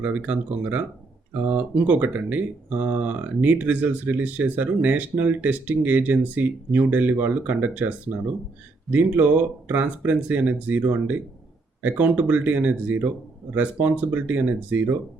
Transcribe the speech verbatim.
రవికాంత్ కొంగర. ఇంకొకటండి, NEET results release చేశారు. National testing agency New Delhi వాళ్ళు కండక్ట్ చేస్తున్నారు. దీంట్లో ట్రాన్స్పరెన్సీ అనేది జీరో అండి, అకౌంటబిలిటీ అనేది జీరో, రెస్పాన్సిబిలిటీ అనేది జీరో,